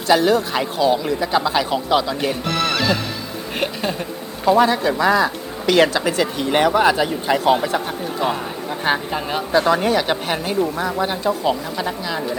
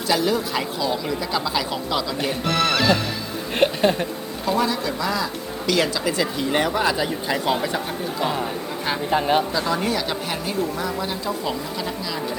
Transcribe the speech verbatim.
จะเลิกขายของหรือจะกลับมาขายของต่อตอนเย็น เพราะว่าถ้าเกิดว่าเปลี่ยนจากเป็นเศรษฐีแล้วก็อาจจะหยุดขายของไปสักพักนึงก่อนนะคะมีตังค์แล้วแต่ตอนนี้อยากจะแพลนให้ดูมากว่าทั้งเจ้าของทั้งพนักงานหรือ